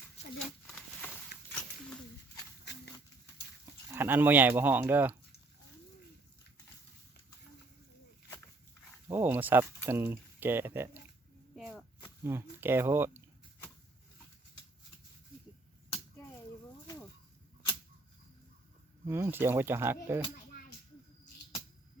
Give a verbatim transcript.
ขันอันบ่ใหญ่บ่ห้องเด้อโอ้มาซับจนแก่แท้แก่บ่อืมแก่โพดแก่อยู่บ่อืมเสียงว่าจะหักเด้อ